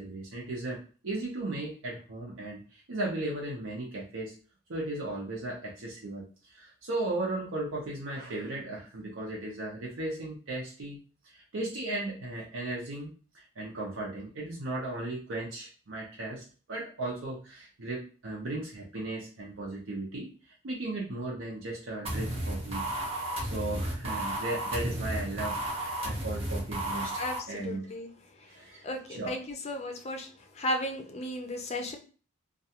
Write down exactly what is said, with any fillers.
deliveries, and it is uh, easy to make at home and is available in many cafes, so it is always uh, accessible. So overall, cold coffee is my favorite uh, because it is uh, refreshing, tasty, tasty and uh, energizing and comforting. It is not only quench my thirst but also gri- uh, brings happiness and positivity, making it more than just a drink coffee. So uh, that, that is why I love uh, cold coffee most. And Absolutely. Okay, sure. thank you so much for sh- having me in this session.